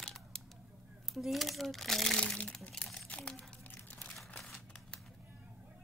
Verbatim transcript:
These look really interesting.